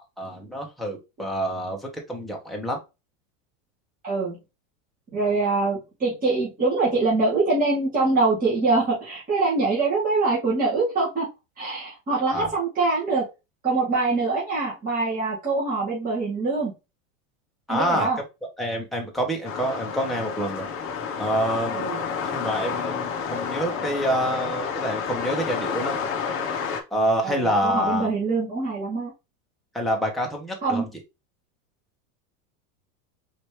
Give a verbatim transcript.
Ờ, nó hợp, ờ, với cái tông giọng em lắm. Ừ, rồi, à, chị chị đúng là chị là nữ cho nên trong đầu chị giờ nó đang nhảy ra rất mấy bài của nữ không à. Hoặc là hát À, song ca cũng được. Còn một bài nữa nha, bài à, Câu hò bên bờ hiền lương, em biết bài à, đó cái không? em em có biết, em có em có nghe một lần rồi. Ờ, nhưng mà em không nhớ cái, ơ, ý là em không nhớ cái giai điệu của nó. Ờ, hay Ờ, Câu hò bên bờ là hiền lương cũng hay lắm á. hay là bài ca thống nhất được hông Không, chị?